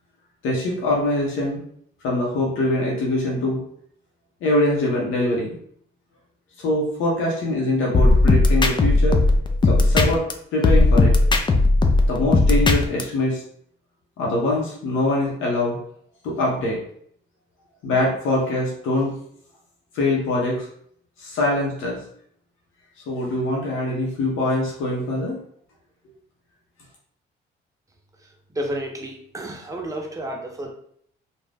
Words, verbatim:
They shift organization from the hope driven execution to evidence driven delivery. So, forecasting isn't about predicting the future, so it's about preparing for it. The most dangerous estimates are the ones no one is allowed to update. Bad forecasts don't fail projects, silence does. So, do you want to add any few points going further? Definitely. I would love to add the further.